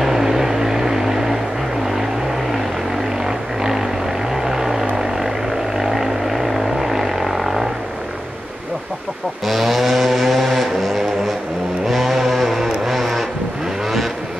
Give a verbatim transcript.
(no speech)